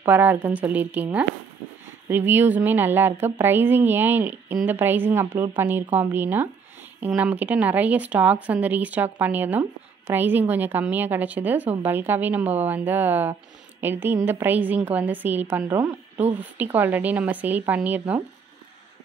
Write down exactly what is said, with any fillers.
சூப்பராக இருக்குன்னு சொல்லியிருக்கீங்க. ரிவ்யூஸுமே நல்லா இருக்குது. ப்ரைஸிங் ஏன் இந்த ப்ரைஸிங் அப்லோட் பண்ணியிருக்கோம் அப்படின்னா, எங்கள் நம்மக்கிட்ட நிறைய ஸ்டாக்ஸ் வந்து ரீஸ்டாக் பண்ணியிருந்தோம். ப்ரைஸிங் கொஞ்சம் கம்மியாக கிடச்சிது. ஸோ பல்காகவே நம்ம வந்து எடுத்து இந்த ப்ரைஸிங்க்கு வந்து சேல் பண்ணுறோம். டூ ஃபிஃப்டிக்கு ஆல்ரெடி நம்ம சேல் பண்ணியிருந்தோம்.